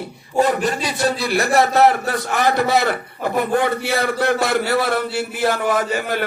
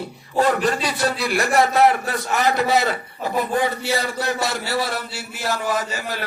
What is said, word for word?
और गुरदीप जी लगातार दस आठ बार अपन वोट दिया, दो बार मेवाराम जी दिया, आज एमएलए